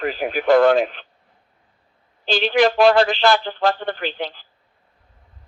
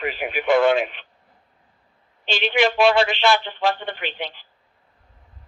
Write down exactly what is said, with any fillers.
Precinct, people are running. eighty-three oh four, heard a shot just west of the precinct.